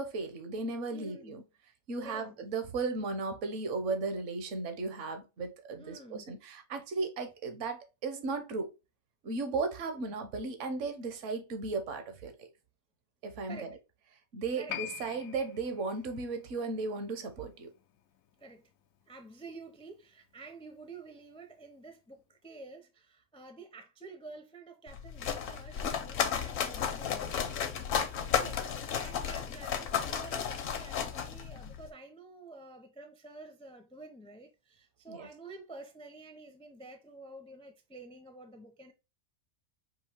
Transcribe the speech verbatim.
fail you, they never leave you. You have the full monopoly over the relation that you have with uh, this Mm. person. Actually, I, that is not true. You both have monopoly and they decide to be a part of your life, if I'm Correct. correct. They Correct. decide that they want to be with you and they want to support you. Correct. Absolutely. And you would you believe it? In this book case, uh, the actual girlfriend of Captain America, she was not even eligible. Okay, and uh, she was she actually uh, because I know uh, Vikram sir's uh, twin, right? So I Yes. know him personally, and he's been there throughout, you know, explaining about the book and